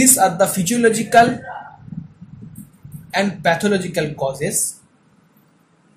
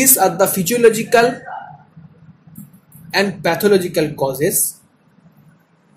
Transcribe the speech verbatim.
These are the physiological and pathological causes.